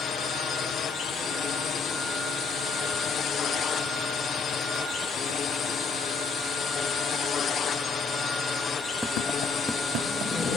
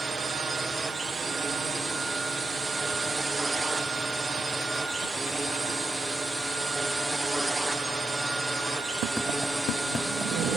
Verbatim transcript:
(no speech)